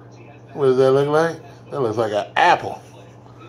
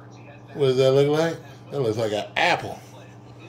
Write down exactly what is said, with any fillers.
What does that look like? That looks like an apple.